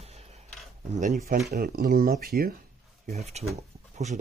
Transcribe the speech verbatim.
And then you find a little knob here. You have to push it